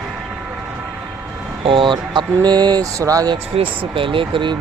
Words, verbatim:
और अपने स्वराज एक्सप्रेस से पहले करीब